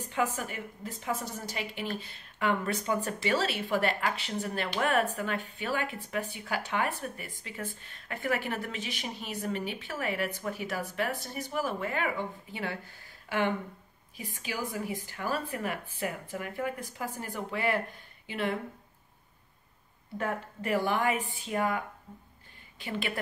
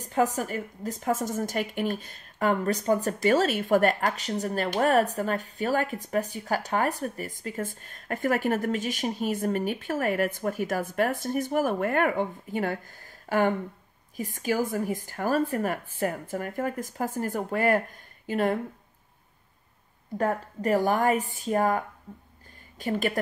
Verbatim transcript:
this person, if this person doesn't take any um, responsibility for their actions and their words, then I feel like it's best you cut ties with this, because I feel like, you know, the magician, he's a manipulator. It's what he does best, and he's well aware of, you know, um, his skills and his talents in that sense. And I feel like this person is aware, you know, that their lies here can get them